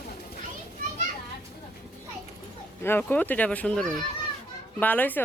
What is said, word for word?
কবুতরটা আবার সুন্দর হয়, ভালো হয়েছে।